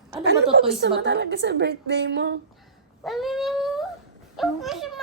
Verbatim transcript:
Ano, ano ba to? Toys ba to? Ano ba gusto mo talaga sa birthday mo?